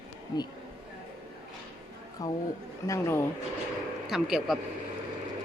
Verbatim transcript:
นี่เขานั่งรอทำเกี่ยวกับ